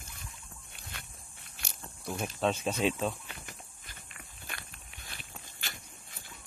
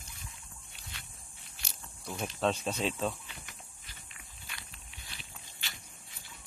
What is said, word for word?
two hectares kasi ito.